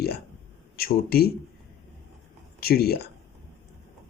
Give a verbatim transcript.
चिड़िया, छोटी चिड़िया।